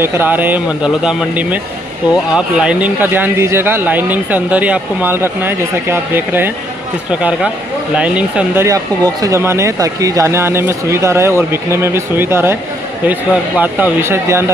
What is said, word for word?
लेकर आ रहे हैं दलोदा मंडी में, तो आप लाइनिंग का ध्यान दीजिएगा। लाइनिंग से अंदर ही आपको माल रखना है, जैसा कि आप देख रहे हैं इस प्रकार का लाइनिंग से अंदर ही आपको बॉक्स जमाने हैं ताकि जाने आने में सुविधा रहे और बिकने में भी सुविधा रहे। तो इस बात का विशेष ध्यान